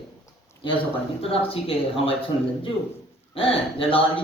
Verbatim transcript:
Nghe sao còn những tôi đáp chi kề hòng lại xuân đến chứ, eh, để lo